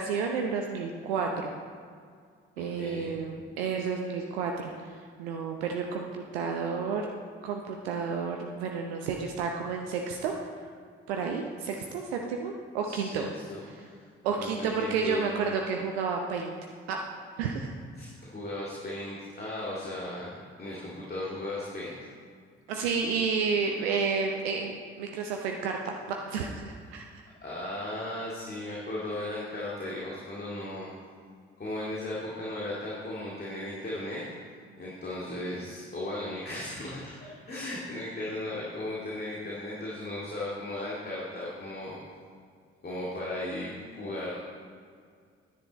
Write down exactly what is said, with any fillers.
En dos mil cuatro. Eh, es dos mil cuatro. No, pero el computador, computador, bueno, no sé, yo estaba como en sexto, por ahí, sexto, séptimo, o quinto. O quinto, porque yo me acuerdo que jugaba Paint. Ah. ¿Jugabas Paint? Ah, o sea, en el computador jugabas Paint. Sí, y eh, eh, Microsoft Encarta. Ah, sí, me acuerdo de la Encarta, digamos, cuando no, como en esa época no era tan común tener internet, entonces, o bueno, en mi caso, en mi caso no era común tener internet, entonces uno usaba como la Encarta, como, como para ir jugar.